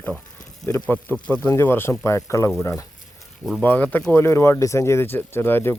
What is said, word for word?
കേട്ടോ. ഇതൊരു പത്ത് മുപ്പത്തഞ്ച് വർഷം പഴക്കമുള്ള വീടാണ്. ഉൾഭാഗത്തൊക്കെ പോലെ ഒരുപാട് ഡിസൈൻ ചെയ്ത് ചെറുതായിട്ട്